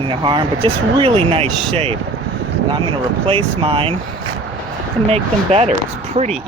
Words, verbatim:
the harm, but just really nice shape. And I'm going to replace mine and make them better. It's pretty